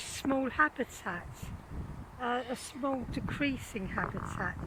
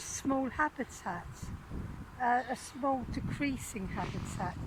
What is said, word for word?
small habitat, uh, a small decreasing habitat.